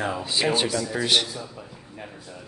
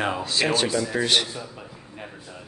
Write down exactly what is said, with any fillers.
No, sensor bumpers. Up, but it never does.